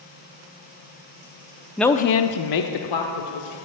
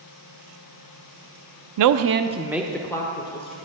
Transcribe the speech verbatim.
No hand can make the clock return.